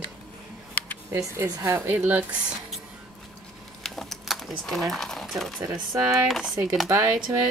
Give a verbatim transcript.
This is how it looks. Just gonna tilt it aside, say goodbye to it.